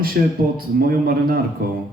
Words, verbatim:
się pod moją marynarką.